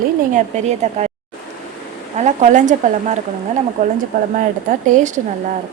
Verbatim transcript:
நீங்கள் பெரிய தக்காளி நல்லா குழஞ்ச பழமாக இருக்கணுங்க. நம்ம குழஞ்ச பழமாக எடுத்தால் டேஸ்ட்டு நல்லாயிருக்கும்.